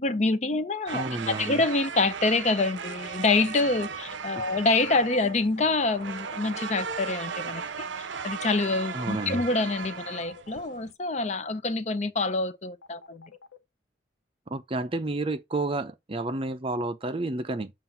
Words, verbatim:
ఇప్పుడు బ్యూటీ అయినా అవునండి. అది గూడా అవునండి. మెయిన్ ఫ్యాక్టరే కదండీ! డైట్ ఆహ్, డైట్ అది అది ఇంకా మంచి ఫ్యాక్టరే అండి మనకి. అది చాలా ముఖ్యం అవునండి. గూడానండి మన లైఫ్‌లో. సో, అలా కొన్ని కొన్ని ఫాలో అవుతూ ఉంటామండి. ఓకే. అంటే మీరు ఎక్కువగా ఎవరిని ఫాలో అవుతారు? ఎందుకని?